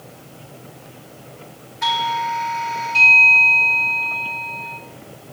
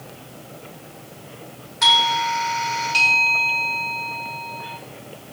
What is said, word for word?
(no speech)